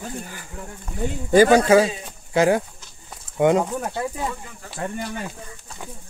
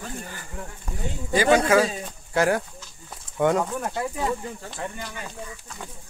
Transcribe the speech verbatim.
हे पण खरं काय रे हो ना